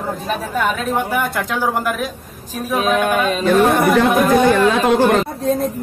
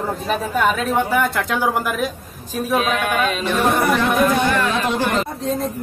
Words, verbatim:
ಜಿಲ್ಲಾದ್ಯಂತ ಆಲ್ರೆಡಿ ಇವತ್ತ ಚರ್ಚಂದವ್ರು ಬಂದಾರ್ರಿ, ಸಿಂಧಗಿ ಅವ್ರು ಬರಕತ್ತಾರ.